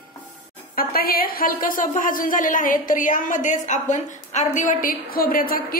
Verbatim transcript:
आता हे हलकसं भाजून झालेलं आहे, तर यामध्येच आपण अर्धी वाटी खोबऱ्याचा किस